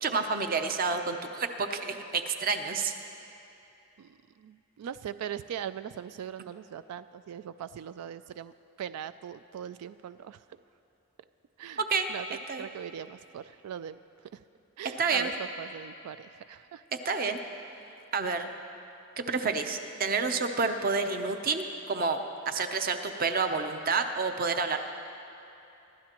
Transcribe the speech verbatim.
mucho más familiarizado con tu cuerpo que extraños. Mm, No sé, pero es que al menos a mis suegros no los veo tanto. Así a mis papás sí los veo, sería pena todo, todo el tiempo, ¿no? Ok, No, creo, está creo bien. que me iría más por lo de Está a bien, los papás de mi pareja. está bien. A ver, ¿qué preferís? ¿Tener un superpoder inútil, como hacer crecer tu pelo a voluntad o poder hablar?